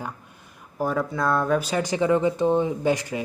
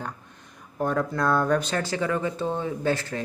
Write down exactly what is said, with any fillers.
और अपना वेबसाइट से करोगे तो बेस्ट रहेगा।